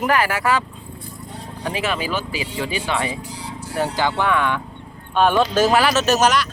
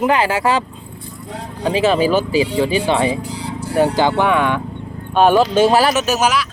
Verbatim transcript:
ได้นะครับอันนี้ก็มีรถติดอยู่นิดหน่อยเนื่องจากว่ารถดึงมาแล้วรถดึงมาละ